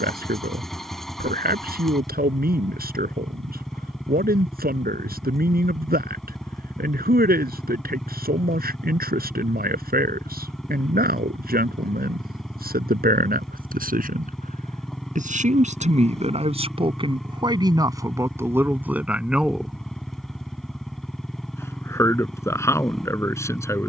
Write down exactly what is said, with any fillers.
Baskerville. Perhaps you will tell me, Mister Holmes, what in thunder is the meaning of that, and who it is that takes so much interest in my affairs. And now, gentlemen, said the baronet with decision, it seems to me that I have spoken quite enough about the little that I know. Heard of the Hound ever since I was